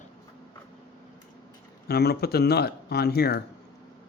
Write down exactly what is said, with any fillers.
And I'm going to put the nut on here.